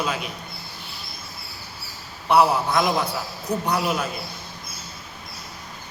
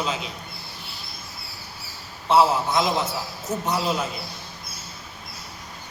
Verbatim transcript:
লাগে, পাওয়া ভালোবাসা খুব ভালো লাগে।